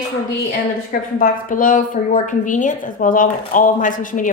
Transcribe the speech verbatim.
will be in the description box below for your convenience, as well as all, all of my social media